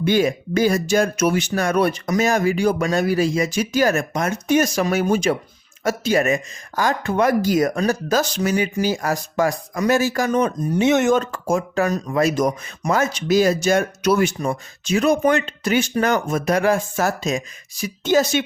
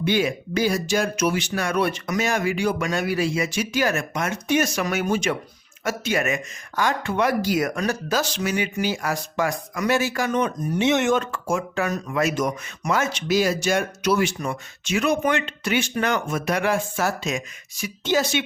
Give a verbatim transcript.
બે બે હજાર ચોવીસના રોજ અમે આ વિડીયો બનાવી રહ્યા છીએ ત્યારે ભારતીય સમય મુજબ અત્યારે આઠ વાગ્યે અને દસ મિનિટની આસપાસ અમેરિકાનો ન્યૂયોર્ક કોટન વાયદો માર્ચ બે હજાર ચોવીસનો ઝીરો પોઈન્ટ ત્રીસના વધારા સાથે સિત્યાસી